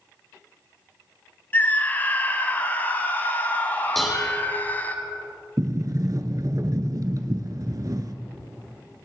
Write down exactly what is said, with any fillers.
(no speech)